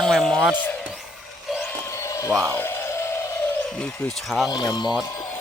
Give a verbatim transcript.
แมมมอสว้าวนี่คือช้างแมมมอส